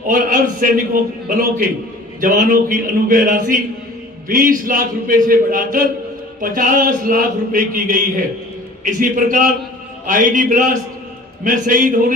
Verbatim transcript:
और अर्ध सैनिकों बलों के जवानों की अनुग्रह राशि बीस लाख रुपए से बढ़ाकर पचास लाख रुपए की गई है। इसी प्रकार आईडी ब्लास्ट में शहीद होने